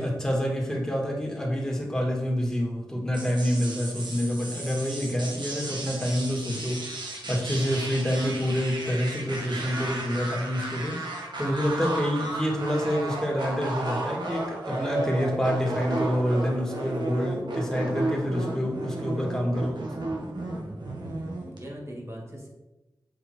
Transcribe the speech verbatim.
अच्छा सा कि फिर क्या होता कि अभी जैसे कॉलेज में बिजी हो तो उतना टाइम नहीं मिलता है सोचने का, बट अगर वही एक ऐप है तो अपना टाइम तो सोचो अच्छे से, फ्री टाइम में पूरे तरह से प्रिपरेशन करो पूरा टाइम उसके लिए। तो मुझे लगता है कहीं ये थोड़ा सा उसका एडवांटेज हो जाता है कि एक अपना करियर पार्ट डिफाइन करो और देन उसको गोल डिसाइड करके फिर उस पर उसके ऊपर काम करो। यार मैं तेरी बात से